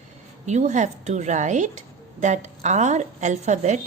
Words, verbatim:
you have to write that our alphabet